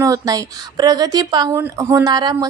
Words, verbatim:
होत नाही. प्रगती पाहून होणारा